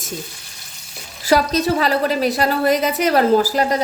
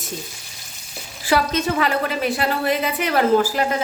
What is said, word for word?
সব কিছু ভালো করে মেশানো হয়ে গেছে। এবার মশলাটা